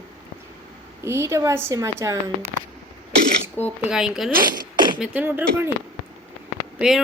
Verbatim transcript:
ඊට පස්සේ මචං ස්කෝප් එක අයින් කරලා මෙතන උඩට පනින්න.